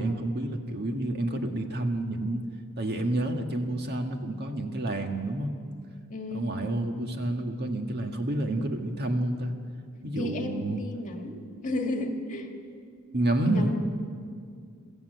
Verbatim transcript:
Em không biết là kiểu giống như em có được đi thăm những, tại vì em nhớ là trong Busan nó cũng có những cái làng đúng không? Ở Ừm, ngoại ô Busan nó cũng có những cái làng, không biết là em có được đi thăm không ta? Ví dụ thì em đi ngắm đi ngắm đi hả? ngắm.